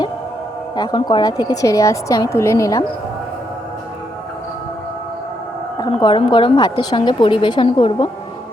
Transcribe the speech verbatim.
এখন কড়া থেকে ছেড়ে আসছে, আমি তুলে নিলাম। এখন গরম গরম ভাতের সঙ্গে পরিবেশন করব।